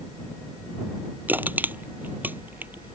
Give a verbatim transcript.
(no speech)